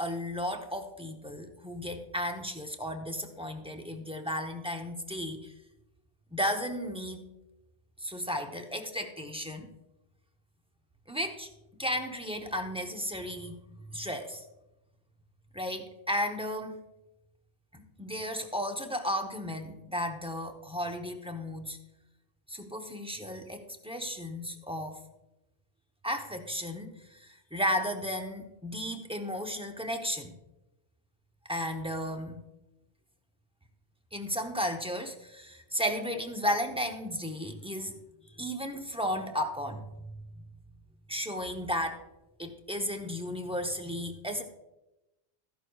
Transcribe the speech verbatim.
a lot of people who get anxious or disappointed if their Valentine's Day doesn't meet societal expectation, which can create unnecessary stress, right? And um, there's also the argument that the holiday promotes superficial expressions of affection rather than deep emotional connection. And um, in some cultures, celebrating Valentine's Day is even frowned upon, showing that it isn't universally as